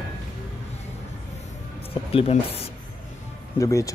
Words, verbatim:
supplements जो बेच